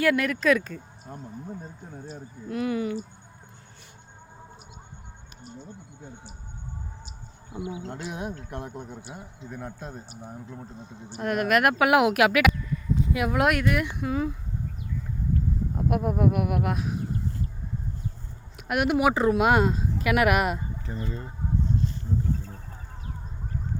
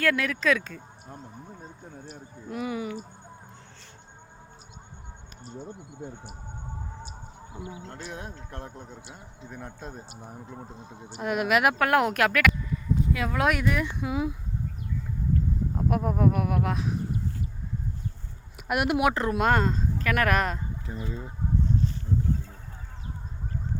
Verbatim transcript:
நிறைய நெருக்க இருக்கு. ஆமா, இன்னும் நெருக்க நிறைய இருக்கு. ம். இது எவ்வளவு இப்படி இருக்கு. ஆமா. நடுவே கலக்கலக்க இருக்கு. இது நட்டது. அந்த ஐநூறு கிலோமீட்டர் நட்டுது. அது வெதப்பெல்லாம் ஓகே. அப்படியே எவ்வளோ இது. ம். அப்பா பாப்பா பாப்பா. அது வந்து மோட்டர் ரூமா? கிணறா? கிணறு.